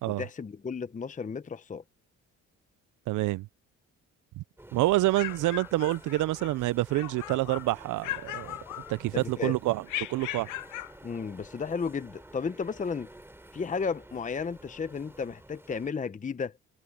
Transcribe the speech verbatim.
اه. وتحسب لكل اتناشر متر حصان. تمام. ما هو زمان زي ما انت ما قلت كده، مثلا ما هيبقى فرنج ثلاث اربع آه، تكييفات لكل تكييفات. قاعة لكل قاعة. امم بس ده حلو جدا. طب انت مثلا في حاجة معينة انت شايف ان انت محتاج تعملها جديدة